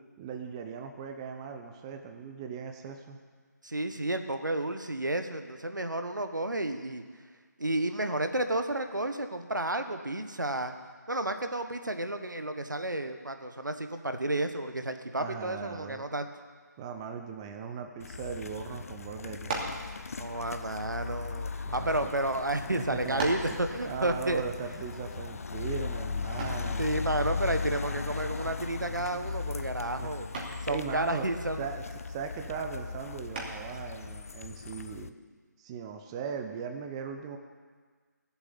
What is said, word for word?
la yuyería nos puede caer mal, no sé, tanta yuyería en exceso. Sí, sí, el poco de dulce y eso, entonces mejor uno coge y, y, y mejor entre todos se recoge y se compra algo, pizza. Bueno, más que todo pizza, que es lo que, lo que sale cuando son así compartir y eso, porque salchipapa y todo eso como que no tanto. Ah, mano, y te imaginas una pizza de Livorno con borde de pizza. No, a mano. Ah, pero, pero, ahí sale carito. Ah, no, pero esas pizzas son firmes, hermano. Sí, mano, pero ahí tenemos que comer como una tirita cada uno, porque carajo, son hey, caras mano, y son... ¿Sabes qué estaba pensando yo? En, en si, si, no sé, el viernes que es el último